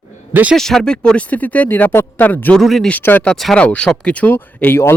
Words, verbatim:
দেশের সার্বিক পরিস্থিতিতে নিরাপত্তার জরুরি নিশ্চয়তা ছাড়াও সবকিছু এই